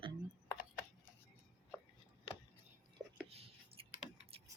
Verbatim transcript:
ano.